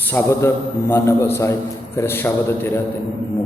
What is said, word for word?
ਸ਼ਬਦ ਮਨ ਵਸਾਏ। ਫਿਰ ਸ਼ਬਦ ਤੇਰਾ ਤੈਨੂੰ